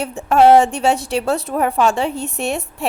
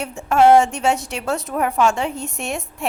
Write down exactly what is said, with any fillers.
uh, the vegetables to her father. He says,